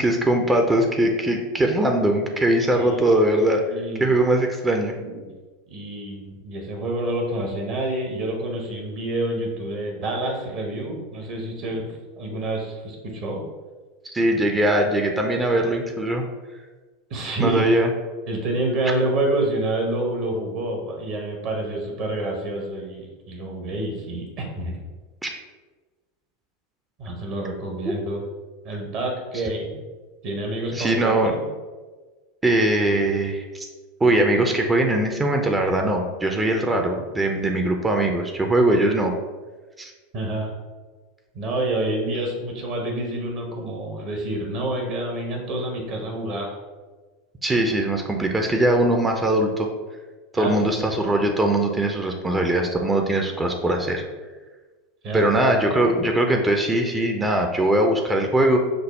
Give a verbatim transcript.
Que es con patas, que, que, que random, que bizarro todo, de verdad. Qué Y, juego más extraño. y, y ese juego no lo conoce nadie. Y yo lo conocí en un video en YouTube de Dallas Review. No sé si usted alguna vez escuchó. Sí, llegué a, llegué también a verlo incluso. No Sí, sabía. él tenía un canal de juegos y una vez lo, lo jugó y a mí me pareció súper gracioso y, y lo jugué y sí, ah, se lo recomiendo. El Tag Game. ¿Tiene amigos para Sí, jugarlo? no. Eh, uy, amigos que jueguen en este momento, la verdad no. Yo soy el raro de, de mi grupo de amigos. Yo juego, ellos no. Ajá. No, y hoy en día es mucho más difícil uno como decir, no, venga, vengan todos a mi casa a jugar. Sí, sí, es más complicado. Es que ya uno más adulto, todo el mundo está a su rollo, todo el mundo tiene sus responsabilidades, todo el mundo tiene sus cosas por hacer. Pero ¿Cierto? nada, yo creo, yo creo que entonces sí, sí, nada, yo voy a buscar el juego